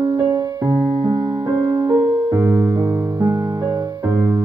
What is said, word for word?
(no speech)